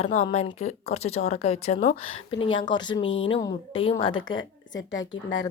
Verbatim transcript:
അമ്മ എനിക്ക് കുറച്ച് ചോറൊക്കെ വെച്ച് തന്നു. പിന്നെ ഞാൻ കുറച്ച് മീനും മുട്ടയും അതൊക്കെ സെറ്റാക്കിയിട്ടുണ്ടായിരുന്നു.